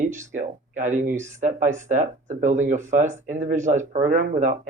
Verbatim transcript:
each skill, guiding you step by step to building your first individualized program without